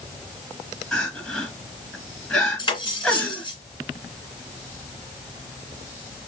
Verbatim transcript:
(no speech)